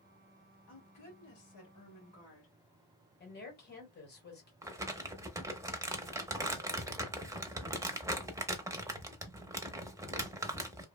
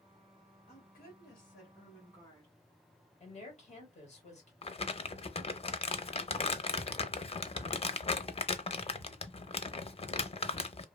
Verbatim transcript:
Oh, goodness, said Ermengarde. And there Canthus was...